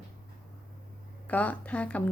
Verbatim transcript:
ก็ถ้าคำ